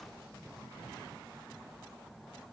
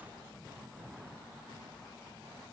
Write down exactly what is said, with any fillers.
(no speech)